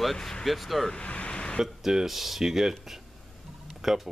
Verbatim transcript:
Let's get started. With this, you get a couple